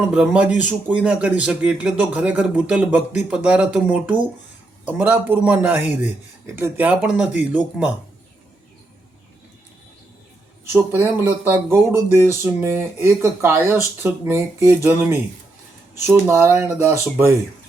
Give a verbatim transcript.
બ્રહ્માજી શું કોઈ ના કરી શકે, એટલે તો ખરેખર ભૂતલ ભક્તિ પદાર્થ મોટું અમરાપુરમાં નાહી રહે, એટલે ત્યાં પણ નથી લોકમાં. सो प्रेम लता गौड़ देश में एक कायस्थ में के जन्मी, सो नारायण दास भय.